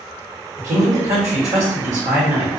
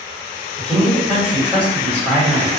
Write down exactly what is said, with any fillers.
During the country trust to be spied on.